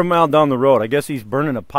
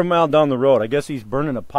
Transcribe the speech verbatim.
A mile down the road. I guess he's burning a pipe.